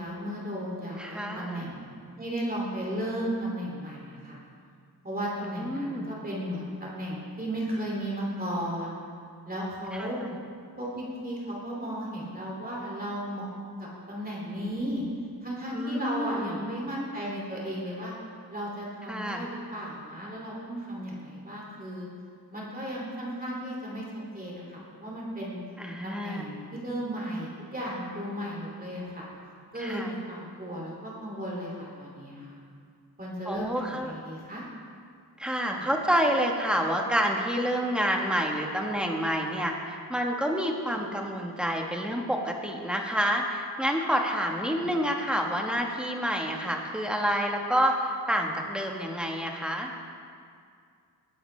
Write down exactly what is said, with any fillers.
เมื่อโดนจากคแบบ่ะ ตำแหน่งให้ได้ลองไปเริ่มตำแหน่งใหม่อะค่ะ เพราะว่าตำแหน่งอืนั้นก็ม เป็นเหมือนตำแหน่งที่ไม่เคยมีมาก่อน แล้วเขา ค่ะ พวกพี่ ๆ เขาก็มองเห็นเราว่า เราเหมาะกับตำแหน่งนี้ ทั้ง อืๆ ที่เราอะยังไม่ม มั่นใจในตัวเองเลยว่า เราจะทค่ำได้ะ หรือเปล่านะ แล้วเราต้องทำยังไงบ้าง คือมันก็ยังค่อนข้างที่จะไม่ชัดเจนอะค่ะ เพราะว่ามันเป็นอตำแหน่งา ที่เริ่มใหม่ ทุกอย่างมันดูใหม่หมดเลยอะค่ะ ก็คเล่ยมีะ ความกลัวแล้วก็กังวลเลยค่ะตอนเนี้ย ควรจะอ๋อ เริ่มจากเขอ้ะา ไรดีคะ? ค่ะ เข้าใจเลยค่ะว่า การที่เริ่มงานใหม่หรือตำแหน่งใหม่เนี่ย มันก็มีความกังวลใจเป็นเรื่องปกตินะคะ งั้นขอถามนิดหนึ่งอะค่ะว่า หน้าที่ใหม่อะค่ะคืออะไร? แล้วก็ต่างจากเดิมยังไงอะคะ?